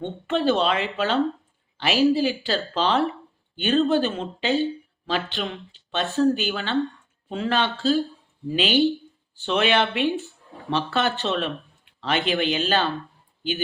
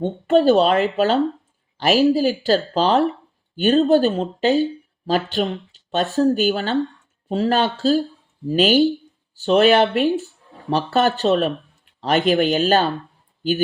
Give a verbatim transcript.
முப்பது வாழைப்பழம், ஐந்து லிட்டர் பால், இருபது முட்டை மற்றும் பசுந்தீவனம், புண்ணாக்கு, நெய், சோயாபீன்ஸ், மக்காச்சோளம் ஆகியவை எல்லாம்